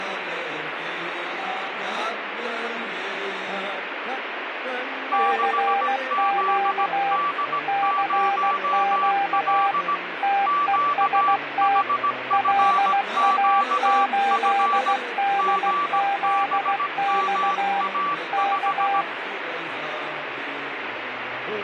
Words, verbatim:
(no speech)